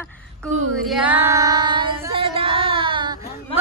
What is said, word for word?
कुर्या सदा